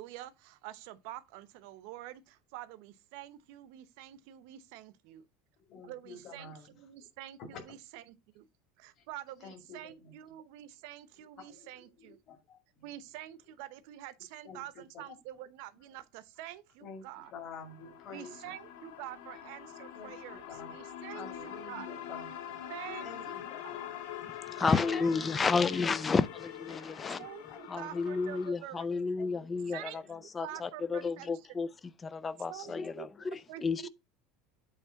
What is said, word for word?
Hallelujah. A Shabbat unto the Lord. Father, we thank you, we thank you, we thank you. Father, Thank we you, thank God. you, we thank you, we thank you. Father, we Thank thank you. you, we thank you, we thank you. We thank you, God. If we had Thank you, ten thousand God. tongues, it would not be enough to thank you, Thank you, God. God. We We praise you. thank you, God, for answer Thank you, prayers. God. We thank you, God. Hallelujah, God. Thank Thank you, you, God. God. Thank Hallelujah, you, God. hallelujah, hallelujah, Thank you, God, for hallelujah, deliverance. hallelujah. Hiya Thank you, rarabasa God, ta for yororo protection. boko sita rarabasa Thank yara. you for Ish.